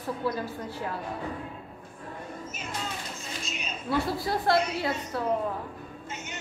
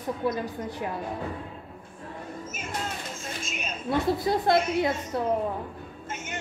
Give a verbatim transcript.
Колем сначала. Ну, чтобы все соответствовало.